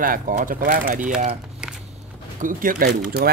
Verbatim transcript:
là có cho các bác là đi uh, cữ kiếc đầy đủ cho các bác.